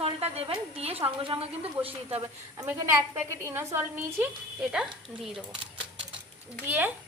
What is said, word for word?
সল্টটা দেবেন, দিয়ে সঙ্গে সঙ্গে কিন্তু বসিয়ে দিতে হবে। আমি এখানে এক প্যাকেট ইনো সল্ট নিয়েছি, এটা দিয়ে দেবো। দিয়ে